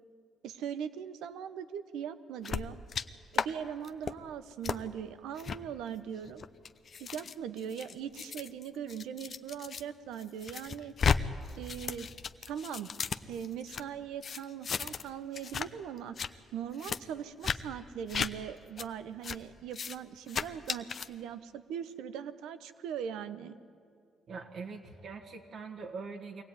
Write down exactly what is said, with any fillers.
E söylediğim zaman da diyor ki yapma diyor. E bir eleman daha alsınlar diyor. Almıyorlar diyorum. E yapma diyor. Ya, yetişmediğini görünce mecbur alacaklar diyor. Yani e, tamam e, mesaiye kalmasam kalmayabilirim ama normal çalışma saatlerinde bari hani yapılan işi biraz daha titiz yapsa bir sürü de hata çıkıyor yani. Ya evet, gerçekten de öyle.